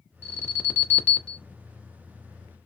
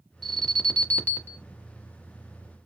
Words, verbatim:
(no speech)